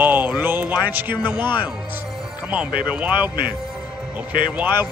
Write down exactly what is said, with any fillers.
Oh, Lord, why aren't you giving me Wilds? Come on, baby, Wild Man. Okay, Wild